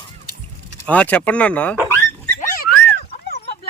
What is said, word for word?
చెప్పండి అన్న.